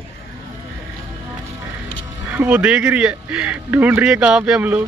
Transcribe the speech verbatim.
वो देख रही है, ढूंढ रही है कहाँ पे हम लोग।